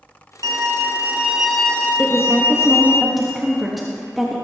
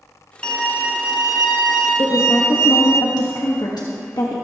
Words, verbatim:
It was at this moment of discomfort that the